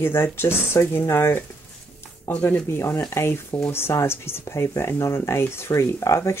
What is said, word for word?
Though, just so you know, I'm going to be on an A four size piece of paper and not an A three. I've actually